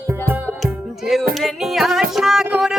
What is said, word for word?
ঢেউরে নিয়া সাগর